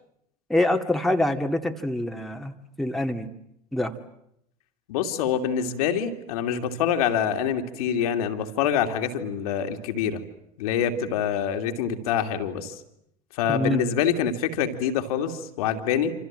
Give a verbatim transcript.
ايه اكتر حاجة عجبتك في ال- في الانمي ده؟ بص، هو بالنسبة لي أنا مش بتفرج على أنمي كتير، يعني أنا بتفرج على الحاجات ال- الكبيرة اللي هي بتبقى الريتنج بتاعها حلو بس. مم. فبالنسبة لي كانت فكرة جديدة خالص وعجباني.